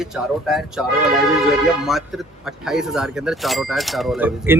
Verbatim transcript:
चारों टायर चारों alloy wheels जो है मात्र अट्ठाईस हजार के अंदर चारों टायर चारों अलॉय व्हील्स।